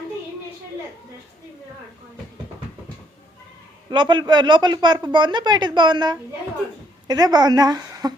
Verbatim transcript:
లోపల లోపల పార్క్ బాగుందా బయటది బాగుందా? ఇదే బాగుందా?